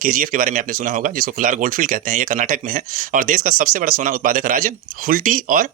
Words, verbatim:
KGF के बारे में आपने सुना होगा, जिसको कोलार गोल्डफील्ड कहते हैं, ये कर्नाटक में है। और देश का सबसे बड़ा सोना उत्पादक राज्य हुल्टी और